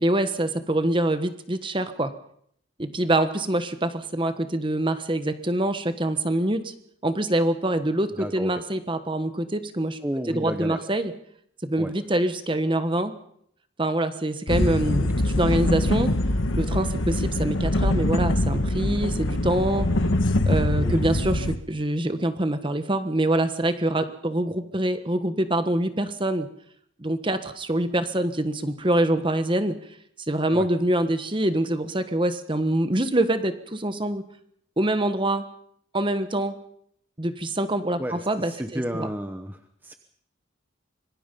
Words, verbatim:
Mais ouais, ça ça peut revenir, heu, vite vite cher, quoi. Et puis, bah, en plus, moi, je suis pas forcément à côté de Marseille exactement, je suis à quarante-cinq minutes. En plus, l'aéroport est de l'autre côté de D'accord, OK. Marseille par rapport à mon côté, parce que moi, je suis Oh côté oui, la droite de galère. Marseille. Ça peut m Ouais. vite aller jusqu'à une heure vingt. Enfin, voilà, c'est c'est quand même, hem, toute une organisation. Le train, c'est possible, ça met quatre heures, mais voilà, c'est un prix, c'est du temps, heu, que bien sûr, je suis je j'ai aucun problème à faire l'effort. Mais voilà, c'est vrai que ra regrouper regrouper, pardon, huit personnes, dont quatre sur huit personnes qui ne sont plus en région parisienne, c'est vraiment Ouais. devenu un défi et donc c'est pour ça que, ouais, c'était un m juste le fait d'être tous ensemble, au même endroit, en même temps, depuis cinq ans pour la Ouais, première fois, c bah, c'était c'était sympa. un c